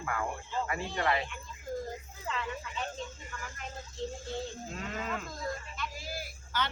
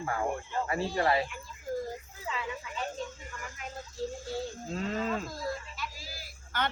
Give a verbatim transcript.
เหมาอันนี้คืออะไรอันนี้คือเสื้อนะคะแอดมินเพิ่งเอามาให้เมื่อกี้นี่เองก็คือแอดมิน